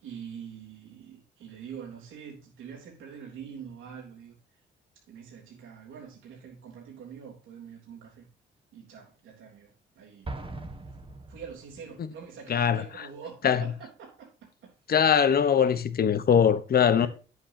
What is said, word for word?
Y, y le digo, no sé, te voy a hacer perder el ritmo o algo, digo. Y me dice la chica, bueno, si querés compartir conmigo, podemos ir a tomar un café. Y chao, ya está, amigo. Ahí fui a lo sincero, no me saqué claro, como vos. Claro, claro, no, vos lo hiciste mejor, claro, no.